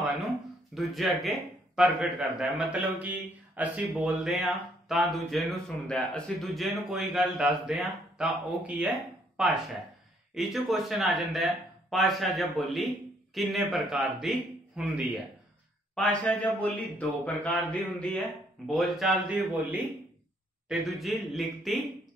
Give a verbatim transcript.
ਨੂੰ ਦੂਜੇ ਅੱਗੇ ਪ੍ਰਗਟ ਕਰਦਾ ਹੈ। मतलब कि ਅਸੀਂ ਬੋਲਦੇ ਆ ਤਾਂ ਦੂਜੇ ਨੂੰ ਸੁਣਦਾ ਹੈ, ਅਸੀਂ ਦੂਜੇ ਨੂੰ ਕੋਈ ਗੱਲ ਦੱਸਦੇ ਆ ਤਾਂ ਉਹ ਕੀ ਹੈ ਭਾਸ਼ਾ ਹੈ। ਇਹ ਜੋ क्वेश्चन आ ਜਾਂਦਾ है भाषा ਜਾਂ ਬੋਲੀ किन्ने प्रकार ਦੀ ਹੁੰਦੀ है। भाषा ਜਾਂ ਬੋਲੀ दो प्रकार ਦੀ ਹੁੰਦੀ है, बोलचाल ਦੀ ਬੋਲੀ ਤੇ ਦੂਜੀ लिखती